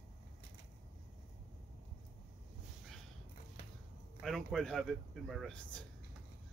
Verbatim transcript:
I don't quite have it in my wrists.